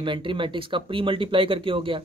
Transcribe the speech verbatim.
Inventory matrix का pre multiply करके हो गया।